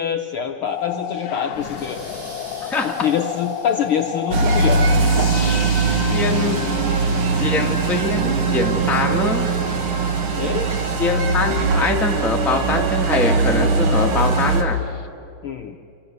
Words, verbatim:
想法，但是这个答案不是这个。你的思，但是你的思路是对的。简简虽然简单呢，简单爱上荷包蛋，更还有可能是荷包蛋啊。嗯。